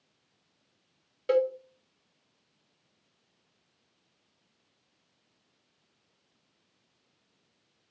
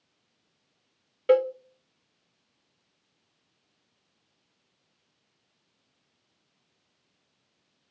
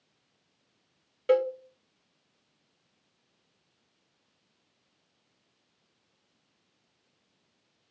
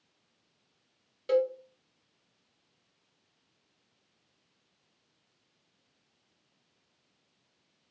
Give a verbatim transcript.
(no speech)